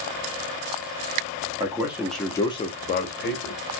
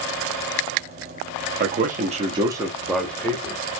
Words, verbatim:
I questioned Sir Joseph about his papers.